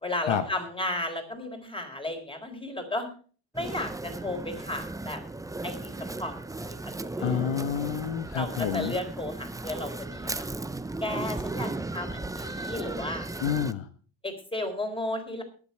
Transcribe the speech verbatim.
เวลาเราทครับ ำงาน แล้วก็มีปัญหา อะไรอย่างเงี้ย บางทีเราก็ไม่อยากจะโทรไปถามแบบ ไอที ซัปพอร์ต บริษัทคนออืื่น ม คเรราับผม ก็จะเลือกโทรหาเพื่อนเราคนนี้แบบ "แก ฉันอยากจะทำอันนี้" หรือว่า อืม Excel โง่ ๆ ที่ ร